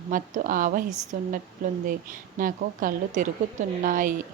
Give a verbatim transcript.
మత్తు ఆవహిస్తున్నట్లుంది. నాకు కళ్ళు తిరుగుతున్నాయి.